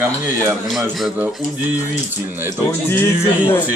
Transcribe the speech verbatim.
Ко мне я понимаю, что это удивительно. Это удивительно.